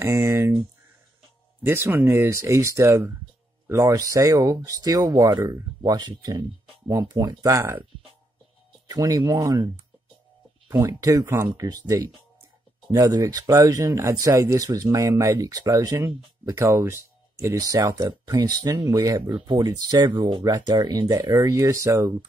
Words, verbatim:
And this one is east of LaSalle, Stillwater, Washington, one point five. twenty-one point two kilometers deep. Another explosion. I'd say this was man-made explosion because it is south of Princeton. We have reported several right there in that area, so